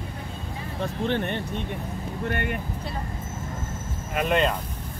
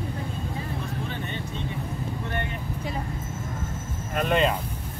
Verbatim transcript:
बस पूरे नहीं ठीक है, पूरे रह गए। चलो हेलो यार